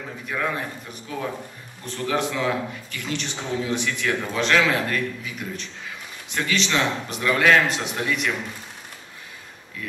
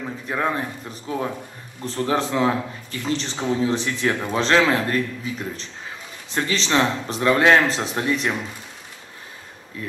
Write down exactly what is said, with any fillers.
Ветераны Тверского государственного технического университета. Уважаемый Андрей Викторович, сердечно поздравляем со столетием и